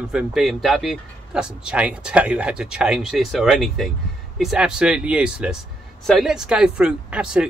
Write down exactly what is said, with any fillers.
from B M W doesn't change, tell you how to change this or anything. It's absolutely useless. So let's go through absolutely